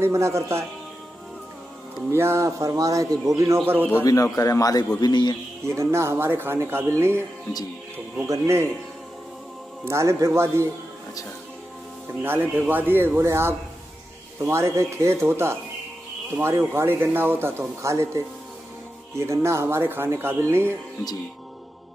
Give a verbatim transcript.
नहीं मना करता है। तो मियाँ फरमा रहे हैं कि वो भी नौकर होता है, वो भी नौकर है, मालिक वो भी नहीं है, ये गन्ना हमारे खाने काबिल नहीं है जी। तो वो गन्ने नाले में फेंकवा दिए। अच्छा, जब नाले में फेंकवा दिए बोले आप तुम्हारे कहीं खेत होता, तुम्हारे उखाड़ी गन्ना होता तो हम खा लेते, ये गन्ना हमारे खाने काबिल नहीं है जी।